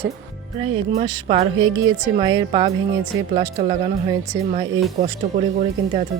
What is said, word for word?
প্রায় এক মাস পার হয়ে গিয়েছে, মায়ের পা ভেঙেছে, প্লাস্টার লাগানো হয়েছে। মা এই কষ্ট করে করে কিন্তু এত